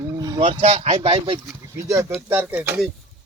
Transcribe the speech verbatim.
વર્ષા આઈ બાઈ બાઈ બીજો દોસ્તાર કે નહીં